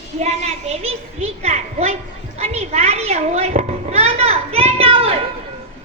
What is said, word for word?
જ્યાંના દેવી સ્વીકાર હોય અનિવાર્ય હોય ન ન ગેટ આઉટ